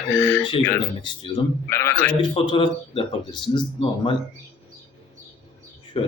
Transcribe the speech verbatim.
e, şey göndermek istiyorum. Merhaba arkadaşlar. Bir fotoğraf yapabilirsiniz. Normal şöyle